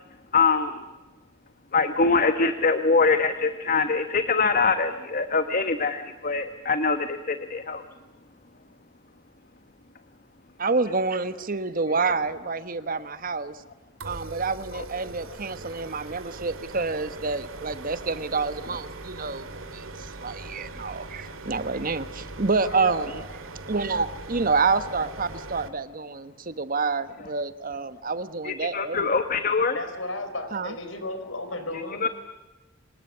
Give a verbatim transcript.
um, like going against that water that just kind of, it takes a lot out of you, of anybody, but I know that it said that it helps. I was going to the Y right here by my house, um, but I went and ended up canceling my membership because that, like, that's seventy dollars a month, you know. It's like, yeah, no, not right now. But um, when I, you know, I'll start probably start back going to the Y, but um, I was doing Did that. Did you go through Open Doors? That's what I was about to say. Did you go through Open Doors?